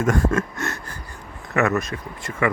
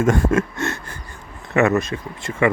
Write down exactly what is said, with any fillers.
Хороший хлопчик.